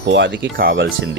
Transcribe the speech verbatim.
ఉప్పువాదికి కావాల్సింది